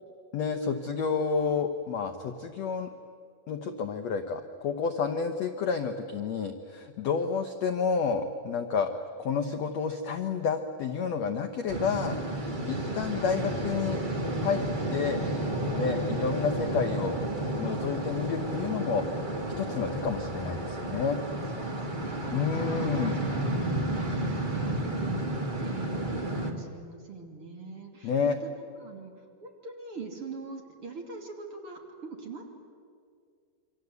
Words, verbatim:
ね、卒業まあ、卒業のちょっと前ぐらいか、高校さんねん生くらいの時に、どうしてもなんか、この仕事をしたいんだっていうのがなければ、一旦大学に入って、ね、いろんな世界を覗いてみるっていうのも一つの手かもしれないですよね。うーん。かもしれませんね。また、なんね。か、あの、ほんとに、その、やりたい仕事がもう決まっ